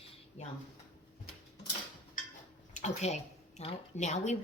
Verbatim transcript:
Yum. Okay, now, now we